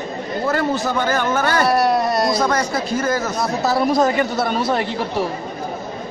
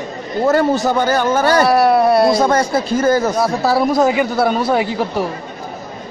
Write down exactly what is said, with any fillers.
ওরে মুসা বারে আল্লাহ রে মুসা ভাই আজকে ক্ষীর হয়ে যাচ্ছে। আচ্ছা তার মুসা ভাই কি করতো তার মুসা ভাই কি করতো